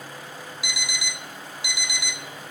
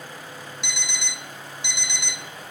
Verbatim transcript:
(no speech)